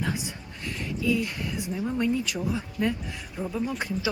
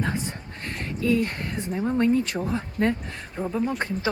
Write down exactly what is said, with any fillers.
нас. І з ними ми нічого не робимо, крім того,